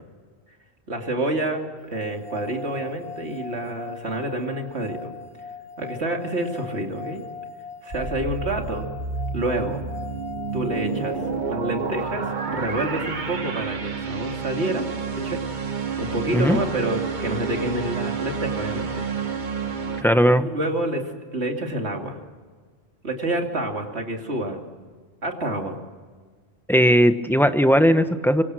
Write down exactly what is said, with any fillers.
La cebolla en cuadritos, obviamente, y la zanahoria también en cuadritos. Aquí está, ese es el sofrito, ¿ok? Se hace ahí un rato, luego tú le echas las lentejas, revuelves un poco para que el sabor se adhiera, ¿sí? Un poquito uh-huh. nomás, pero que no se te quemen las lentejas, obviamente. Claro, claro. Luego le, le echas el agua. Le echas harta agua hasta que suba. Harta agua. Eh, igual, igual en esos casos